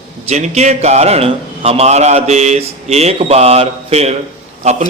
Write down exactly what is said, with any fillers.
जिनके कारण हमारा देश एक बार फिर अपनी